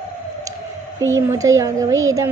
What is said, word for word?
ये मजा ही आ गया भाई एकदम।